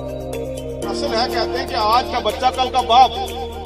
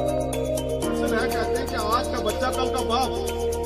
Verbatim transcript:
असल है कहते हैं कि आज का बच्चा कल का बाप।